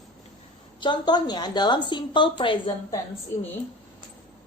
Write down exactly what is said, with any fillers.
Contohnya dalam simple present tense ini,